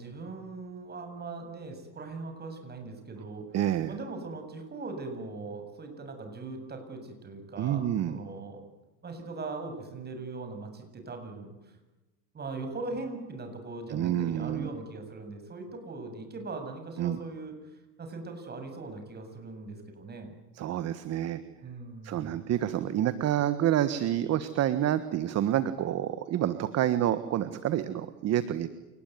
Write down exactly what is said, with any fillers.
自分はあんまね、そこら辺は詳しくないんですけど、えま、でえ。もその地方でも、そういったなんか住宅地といううんか、そうん。の、ま、人が多く住んでるような街って多分、まあ、よほど辺鄙なところじゃうない限りあるような気がん。するんで、そういうとこで行けば、何かしうん。らそういう、な選択肢はありそうな気がするんですけどね。そうですね。うーそう、なんん。ていうか、その、田舎暮らしをしたいなっていう、その、なんかこう、今の都会の、こうなんですかね、あの、家と家